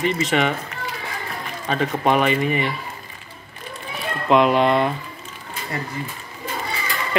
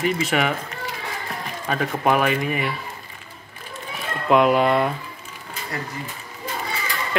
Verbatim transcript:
Jadi bisa ada kepala ininya ya, kepala R G